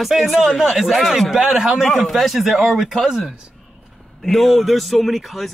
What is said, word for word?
Hey, no, no, it's actually bad how many confessions there are with cousins. No, there's so many cousins.